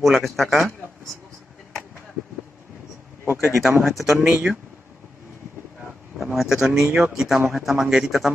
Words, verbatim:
bula que está acá, porque quitamos este tornillo, quitamos este tornillo, quitamos esta manguerita también.